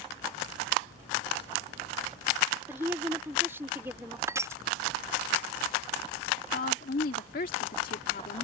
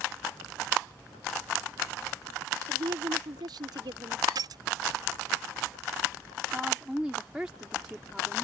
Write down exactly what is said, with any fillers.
But we are in a position to give them a... Uh, only the first of the two problems.